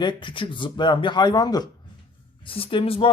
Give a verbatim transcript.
küçük zıplayan bir hayvandır. Sistemimiz bu.